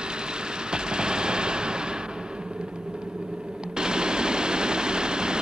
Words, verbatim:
(no speech)